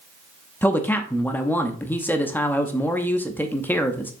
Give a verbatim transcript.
told the captain what I wanted, but he said as how I was more use at taking care of his